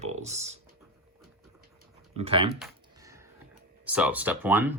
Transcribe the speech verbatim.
Okay, so step one,